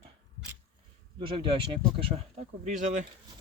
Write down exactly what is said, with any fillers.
Дуже вдячний. Поки що так обрізали.